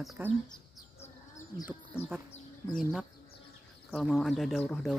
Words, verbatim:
untuk tempat menginap kalau mau ada daurah-daurah.